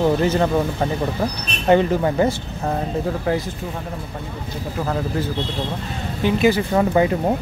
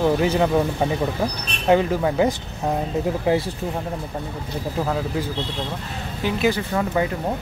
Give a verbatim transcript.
Reasonable ஒன்று பண்ணி கொடுக்குறேன். I will do my best. And இதோட ப்ரைஸஸ் டூ ஹண்ட்ரட் நம்ம பண்ணி கொடுத்துருக்கோம். டூ ஹண்ட்ரட் ருபீஸ் கொடுத்துருக்கோம். In case if you want by to more